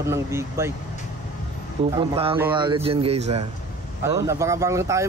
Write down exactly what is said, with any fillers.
ng big bike. Pupuntahan ko agad yan guys ha. Ano, oh? Napakabang lang tayo